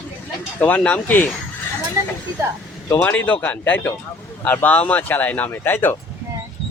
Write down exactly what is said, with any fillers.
তোমার নাম কি? আমার নাম ইশিতা। তোমারই দোকান তাই তো? আর বাবা মা চালায় নামে তাই তো?